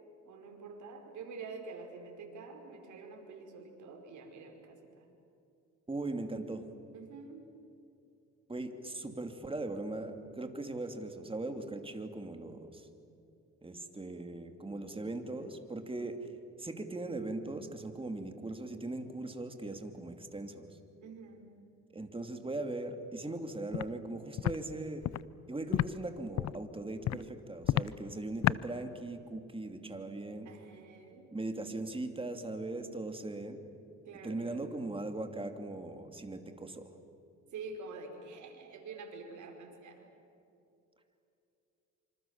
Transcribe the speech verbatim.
o no importa, yo me iría de que a la Cineteca me echaría una peli solito y ya me iría a mi casita. Uy, me encantó. Ujú. Güey, súper fuera de broma. Creo que sí voy a hacer eso. O sea, voy a buscar chido como los, este, como los eventos, porque sé que tienen eventos que son como mini cursos y tienen cursos que ya son como extensos. Ujú. Entonces voy a ver, y sí me gustaría armarme como justo ese, y güey, creo que es una como autodate perfecta, o sea, de que desayunito tranqui, cookie de chava bien, Ajá, meditacioncita, ¿sabes? Todo zen, y claro. terminando como algo acá como cinetecoso. Sí, como de que eh, vi una película de Francia.